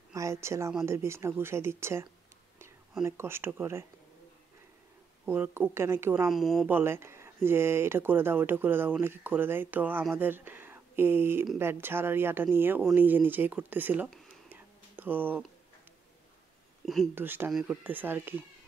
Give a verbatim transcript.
ভাইয়ের ছেলে আমাদের বিছনা গুছাই দিচ্ছে অনেক কষ্ট করে। ওর ওকে নাকি ওর আম্মু বলে যে এটা করে দাও ওটা করে দাও, ও নাকি করে দেয়। তো আমাদের এই ব্যাট ঝাড়ার ইয়াটা নিয়ে ও নিজে নিজেই করতেছিল, তো দুষ্টামি করতেছে আর কি।